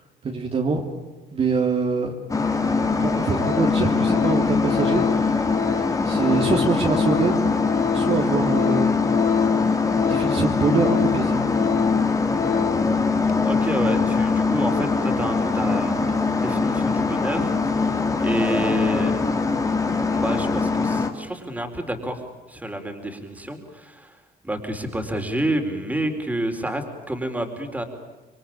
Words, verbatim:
bien évidemment. Mais euh, en fait, on doit dire que c'est pas un câble passager. C'est soit se mentir à soi-même, soit avoir une définition de bonheur un peu quasi. Ok, ouais, tu, du coup, en fait, toi, t'as une définition du bonheur. Et bah, je pense que, je pense qu'on est un peu d'accord sur la même définition. Bah, que c'est passager, mais que ça reste quand même un but à